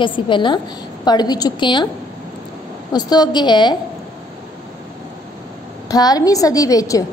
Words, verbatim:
ਅਸੀਂ ਪਹਿਲਾਂ पढ़ भी चुके हैं। उस तो अगे है अठारहवीं सदी विच